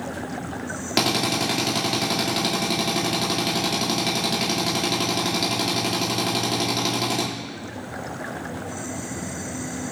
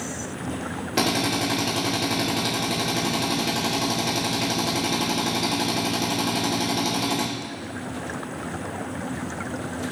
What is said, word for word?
(no speech)